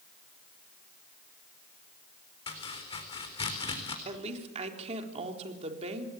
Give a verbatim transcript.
At least I can't alter the bank